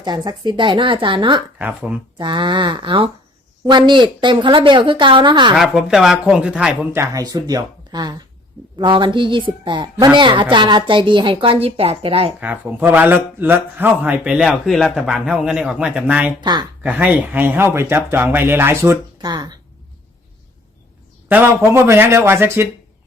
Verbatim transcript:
อาจารย์ศักดิ์สิทธิ์ได้เนาะอาจารย์เนาะครับผมจ้าเอาวันนี้เต็มคาราเบลคือเก่าเนาะค่ะครับผมแต่ว่าโค้งสุดท้ายผมจะให้ชุดเดียวค่ะรอวันที่ยี่สิบแปดเมื่อแน่อาจารย์อาจใจดีให้ก้อนยี่แปดก็ได้ครับผมเพราะว่าเราเราเข้าให้ไปแล้วคือรัฐบาลเข้างั้นได้ออกมาจำหน่ายค่ะก็ให้ให้เข้าไปจับจองไว้หลายๆชุดค่ะแต่ว่าผมว่าเป็นอย่างเดียวว่าศักดิ์สิทธิ์